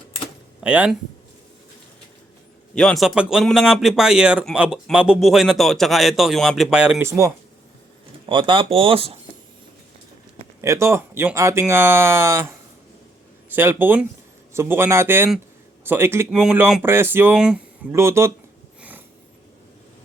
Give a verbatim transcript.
Ayan. Yon, so pag on mo ng amplifier, mabubuhay na to. Tsaka ito, yung amplifier mismo. O tapos, ito, yung ating uh, cellphone. Subukan natin. So i-click mo long press yung Bluetooth.